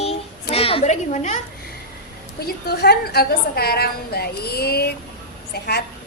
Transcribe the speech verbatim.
Nah, kabarnya gimana? Puji Tuhan, aku sekarang baik, sehat.